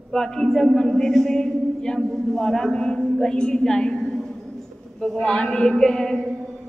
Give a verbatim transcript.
बाकी जब मंदिर में या गुरुद्वारा में कहीं भी जाएं, भगवान एक है,